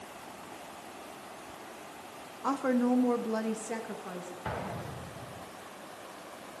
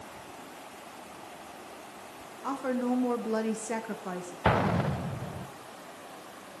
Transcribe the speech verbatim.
Offer no more bloody sacrifices.